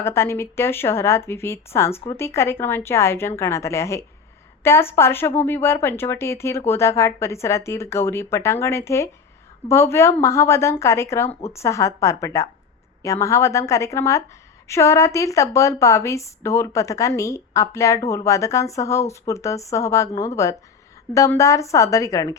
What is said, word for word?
स्वागतानिमित्त शहरात विविध सांस्कृतिक कार्यक्रमांचे आयोजन करण्यात आले आहे। त्याच पार्श्वभूमीवर पंचवटी येथील गोदाघाट परिसरातील गौरी पटांगण येथे भव्य महावादन कार्यक्रम उत्साहात पार पडला। या महावादन कार्यक्रमात शहरातील तब्बल बावीस ढोल पथकांनी आपल्या ढोल वादकांसह उत्स्फूर्त सहभाग नोंदवत दमदार सादरीकरण